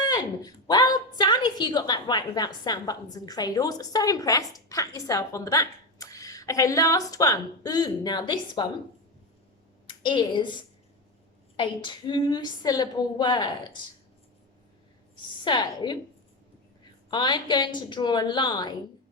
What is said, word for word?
done. Well done if you got that right without sound buttons and cradles. So impressed. Pat yourself on the back. Okay, last one. Ooh, now this one is a two-syllable word. So I'm going to draw a line